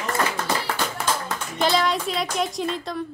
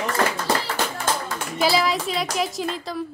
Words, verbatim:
¿Qué le va a decir aquí a Chinito?